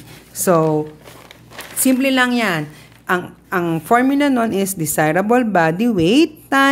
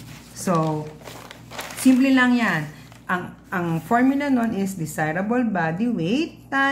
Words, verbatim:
So, simple lang yan. Ang, ang formula nun is desirable body weight times